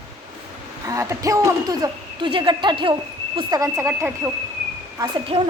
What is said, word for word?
आता ठेव तुझं तुझे गठ्ठा ठेव, पुस्तकांचा गठ्ठा ठेव, असं ठेव ना.